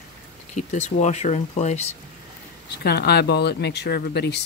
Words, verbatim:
to keep this washer in place. Just kind of eyeball it, make sure everybody's